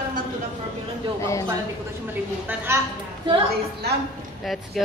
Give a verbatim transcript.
Parang natulang perfume ng jowa ko para di ko ito siya malimutan. Ah, days lang. Let's go.